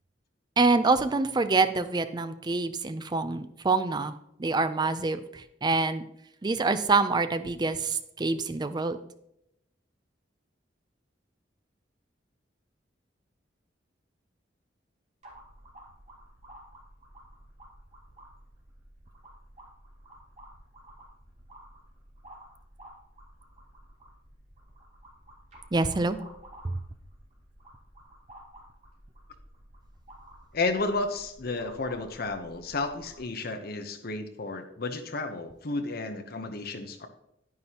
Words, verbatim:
And also, don't forget the Vietnam caves in Phong, Phong Nha. They are massive, and these are some are the biggest caves in the world. Yes, hello. And what about s- the affordable travel? Southeast Asia is great for budget travel. Food and accommodations